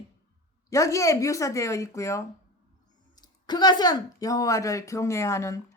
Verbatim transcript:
여기에 묘사되어 있고요. 그것은 여호와를 경외하는